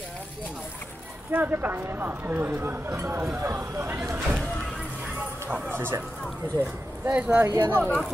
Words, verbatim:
这样就感恩了。对对对。好，谢谢。谢谢。再说一样的。